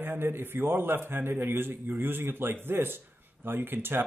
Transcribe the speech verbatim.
Handed, if you are left-handed and using, you're using it like this, now you can tap